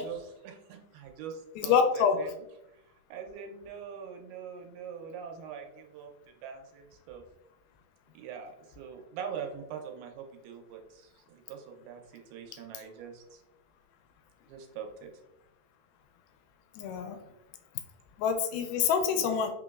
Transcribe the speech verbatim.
just I just His stopped. I said laptop. I said no, no, no. That was how I gave up the dancing stuff. Yeah, so that would have been part of my hobby though, but because of that situation, I just just stopped it. Yeah. But if it's something someone